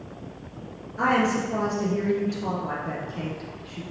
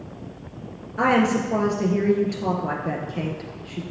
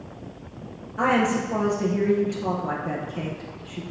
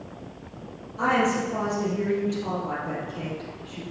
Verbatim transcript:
I am surprised to hear you talk like that, Kate, she